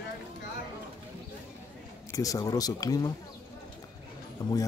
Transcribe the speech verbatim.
Qué sabroso clima. Muy